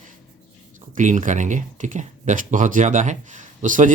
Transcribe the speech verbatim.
इसको क्लीन करेंगे, ठीक है। डस्ट बहुत ज़्यादा है, उस वजह